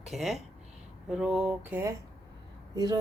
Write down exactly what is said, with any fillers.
이렇게 이렇게 이런